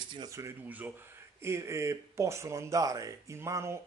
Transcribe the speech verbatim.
destinazione d'uso e eh, possono andare in mano